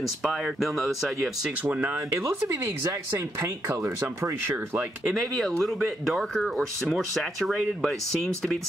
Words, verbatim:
inspired. Then on the other side, you have six one nine. It looks to be the exact same paint colors, I'm pretty sure. Like, it may be a little bit darker or more saturated, but it seems to be the